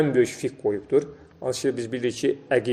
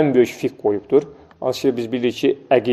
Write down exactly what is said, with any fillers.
ən böyük fiqh qoyubdur. Hansı ki, biz bilirik ki, əqidə